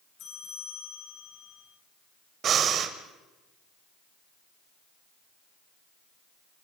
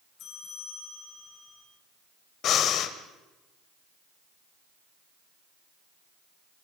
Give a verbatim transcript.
(no speech)